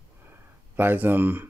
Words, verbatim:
buy them